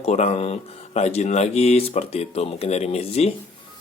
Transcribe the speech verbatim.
kurang rajin lagi, seperti itu. Mungkin dari Miss Z.